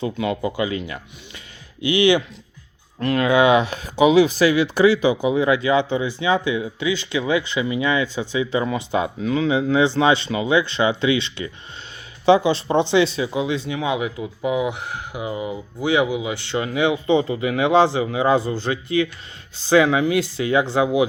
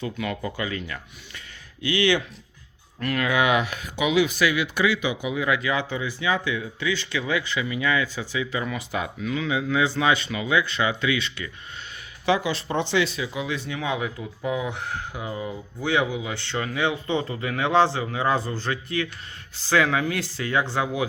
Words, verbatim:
наступного покоління. І коли все відкрито, коли радіатори зняті, трішки легше міняється цей термостат. Ну, не, не значно легше, а трішки. Також в процесі, коли знімали тут, по, виявилося, що ніхто туди не лазив, ні разу в житті. Все на місці, як завод.